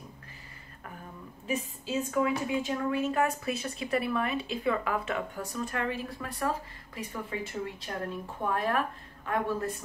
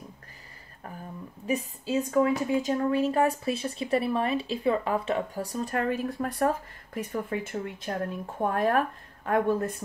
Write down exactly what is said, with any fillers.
Um, this is going to be a general reading, guys. Please just keep that in mind. If you're after a personal tarot reading with myself, please feel free to reach out and inquire. I will listen